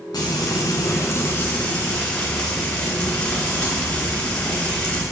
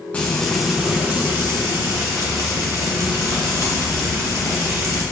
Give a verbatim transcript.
(no speech)